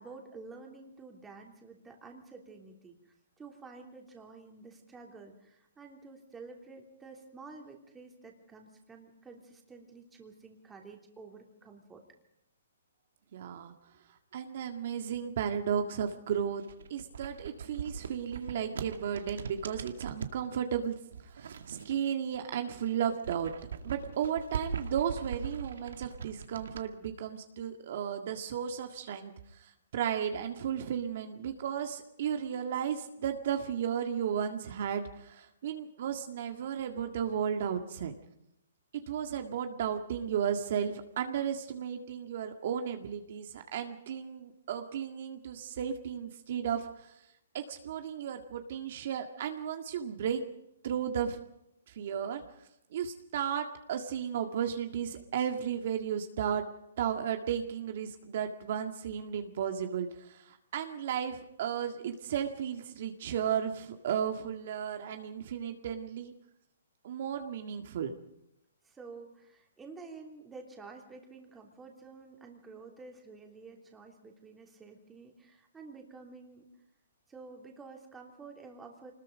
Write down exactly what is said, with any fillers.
about learning to dance with the uncertainty, to find a joy in the struggle, and to celebrate the small victories that comes from consistently choosing courage over comfort. Yeah, and the amazing paradox of growth is that it feels feeling like a burden because it's uncomfortable, s- scary, and full of doubt. But over time, those very moments of discomfort becomes to uh, the source of strength, pride, and fulfillment because you realize that the fear you once had win- was never about the world outside. It was about doubting yourself, underestimating your own abilities, and cling, uh, clinging to safety instead of exploring your potential. And once you break through the f- fear, you start uh, seeing opportunities everywhere. You start ta- uh, taking risks that once seemed impossible, and life uh, itself feels richer, f- uh, fuller, and infinitely more meaningful. So, in the end, the choice between comfort zone and growth is really a choice between a safety and becoming. So, because comfort offers